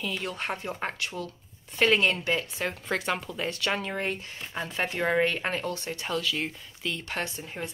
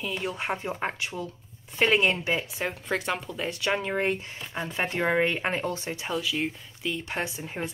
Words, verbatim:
here you'll have your actual filling in bit. So for example, there's January and February, and it also tells you the person who has